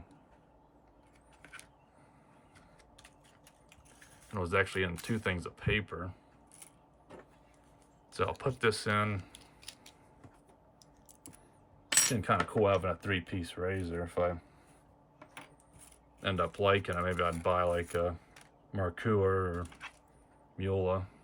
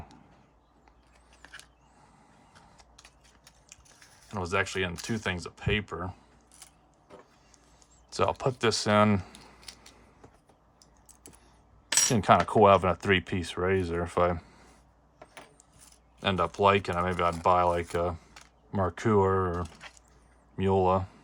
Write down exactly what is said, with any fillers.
It was actually in two things of paper. So I'll put this in. It's been kind of cool having a three-piece razor. If I end up liking it, maybe I'd buy like a Merkur or Mueller